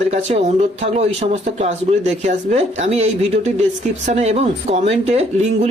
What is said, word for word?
আপনাদের কাছে অনুরোধ থাকলো এই সমস্ত ক্লাসগুলি দেখে আসবে। আমি এই ভিডিওটি ডেসক্রিপশনে এবং কমেন্টে লিঙ্কগুলি